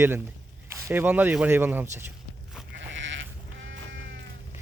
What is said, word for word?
Gelin. Heyvanlar iyi var, heyvanlar hamı çekiyor.